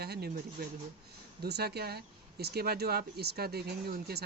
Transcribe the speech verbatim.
है numeric value है। दूसरा क्या है, इसके बाद जो आप इसका देखेंगे उनके साथ